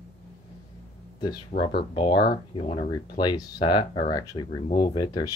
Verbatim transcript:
this rubber bar. You want to replace that, or actually remove it. There's